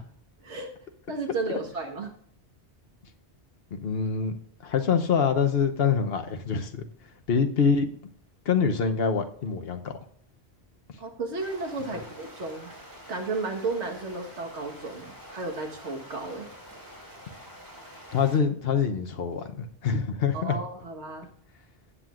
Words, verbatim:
但是真的有帅吗？嗯，还算帅啊，但是但是很矮，就是比比跟女生应该完一模一样高。哦，可是因为那时候才国中，感觉蛮多男生都是到高中还有在抽高哎。他是他是已经抽完了。哦，好吧，